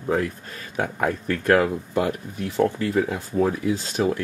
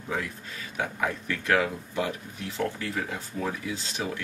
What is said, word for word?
life that I think of, but the Falcon Even F one is still a